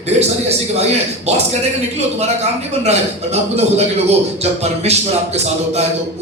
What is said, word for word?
ढेर सारी ऐसी गवाही है, बॉस कहते हैं निकलो तुम्हारा काम नहीं बन रहा है, और मैं आपको खुदा के लोगों, जब परमेश्वर आपके साथ होता है तो